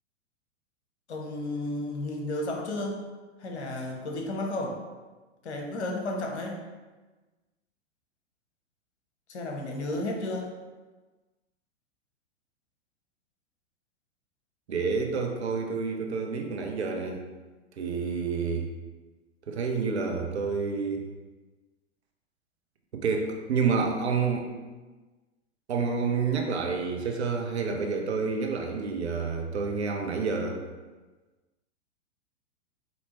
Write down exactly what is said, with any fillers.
Ông nghỉ nhớ rõ chưa? Hay là có gì thắc mắc không? Cái rất quan trọng đấy. Xem là mình đã nhớ hết chưa? Để tôi coi, tôi tôi, tôi biết hồi nãy giờ này thì tôi thấy như là tôi ok, nhưng mà ông ông ông nhắc lại sơ sơ hay là bây giờ tôi nhắc lại những gì ờ, tôi nghe ông nãy giờ.